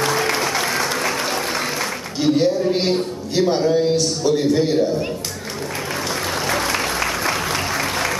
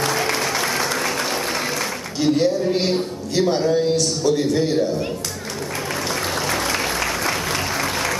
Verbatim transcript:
Guilherme Guimarães Oliveira.